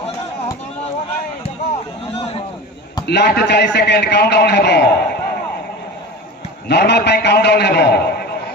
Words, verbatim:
Last चालीस second countdown है normal पे काउंटडाउन है।